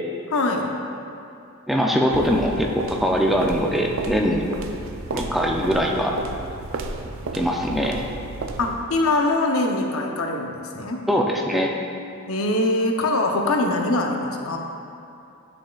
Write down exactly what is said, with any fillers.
はい。で、まあ、仕事でも結構関わりがあるので、年ににかいぐらいは出ますね。あ、今も年にかい行かれるんですね。そうですね。えー、香川他に何がありますか？